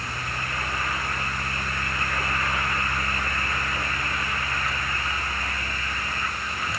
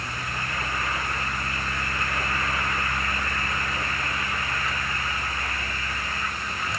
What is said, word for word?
(no speech)